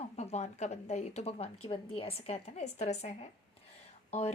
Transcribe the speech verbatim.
भगवान का बंदा, ये तो भगवान की बंदी, ऐसा कहते हैं ना, इस तरह से है। और